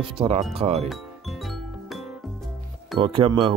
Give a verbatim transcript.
دفتر عقاري. وكما